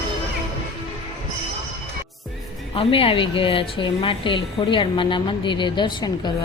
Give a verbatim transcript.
અમે આવી ગયા છે માટેલ ખોડિયારમાંના મંદિરે દર્શન કરવા.